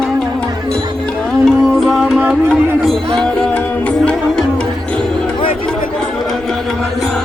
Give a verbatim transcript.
(no speech)